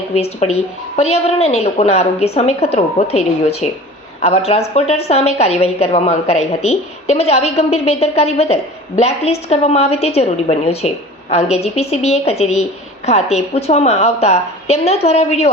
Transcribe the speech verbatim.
Waste પડી પર્યાવરણ અને લોકોના આરોગ્ય સામે ખતરો ઊભો થઈ રહ્યો છે. આવા ટ્રાન્સપોર્ટર સામે કાર્યવાહી કરવા માંગ કરાઈ હતી તેમજ આવી ગંભીર બેદરકારી બદલ બ્લેકલિસ્ટ કરવામાં આવે તે જરૂરી બન્યું છે. આ અંગે જીપીસીબીએ કચેરી ખાતે પૂછવામાં આવતા તેમના દ્વારા વિડીયો